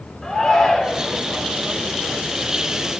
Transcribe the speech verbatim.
(no speech)